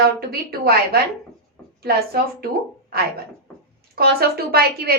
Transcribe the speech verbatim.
out to be two i one plus of two i one. Cos of two pi की